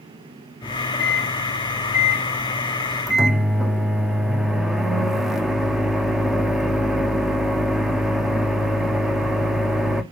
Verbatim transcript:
(no speech)